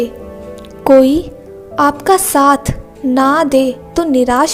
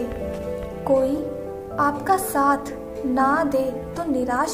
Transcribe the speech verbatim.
कोई आपका साथ ना दे तो निराश